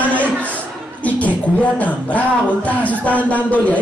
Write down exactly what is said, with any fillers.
Ay, y que cuida tan bravo, están dándole ahí.